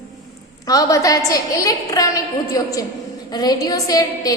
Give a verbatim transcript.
આ બધા છે ઇલેક્ટ્રોનિક ઉદ્યોગ છે. Radio set,